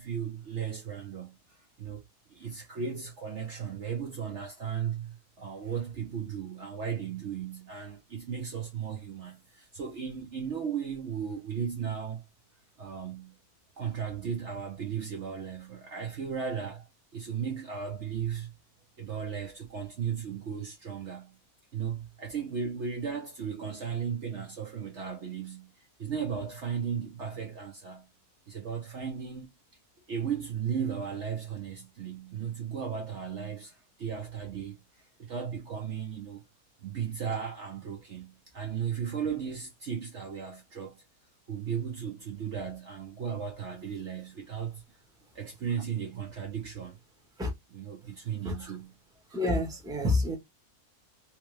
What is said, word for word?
feel less random. You know, it creates connection. We're able to understand uh, what people do and why they do it, and it makes us more human. So, in in no way will, will it now um, contradict our beliefs about life. I feel rather it will make our beliefs about life to continue to grow stronger. You know, I think with, with regards to reconciling pain and suffering with our beliefs, it's not about finding the perfect answer. It's about finding a way to live our lives honestly, you know, to go about our lives day after day without becoming, you know, bitter and broken. And you know, if we follow these tips that we have dropped, we'll be able to, to do that and go about our daily lives without experiencing a contradiction, you know, between the two. Yes, yes, yes.